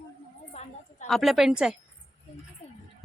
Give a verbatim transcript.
आपल्या पेंटचा आहे.